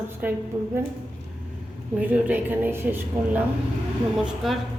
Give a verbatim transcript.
Subscribe করবেন। ভিডিওটা এখানেই শেষ করলাম। নমস্কার।